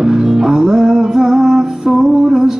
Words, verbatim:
All of our photos